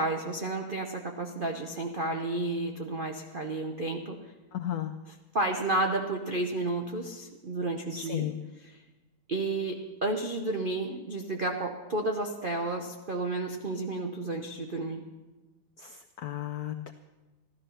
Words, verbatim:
Se você não tem essa capacidade de sentar ali e tudo mais, ficar ali um tempo, Aham. faz nada por três minutos durante o dia. Sim. E antes de dormir, desligar co- todas as telas pelo menos quinze minutos antes de dormir. Ah, tá.